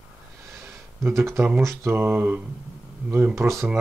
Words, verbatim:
Ну, это к тому, что ну, им просто